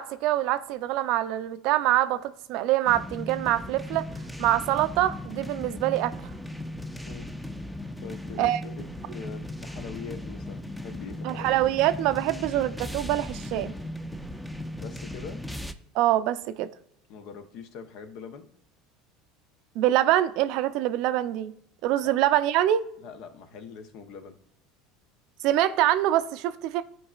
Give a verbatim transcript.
العدس كده، والعدس يتغلى مع البتاع، مع بطاطس مقليه مع بتنجان مع فلفله مع سلطه، دي بالنسبه لي اكل. آه الحلويات مثلا الحلويات ما بحبش غير الجاتوه بلح الشام. بس كده؟ اه بس كده. ما جربتيش طيب حاجات بلبن؟ بلبن؟ ايه الحاجات اللي باللبن دي؟ رز بلبن يعني؟ لا لا، محل اسمه بلبن. سمعت عنه بس شفت فيه